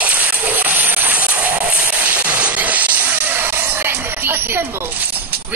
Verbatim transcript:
Assemble.